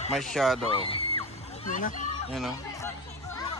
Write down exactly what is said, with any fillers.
Masyado. Yun na. Yun o.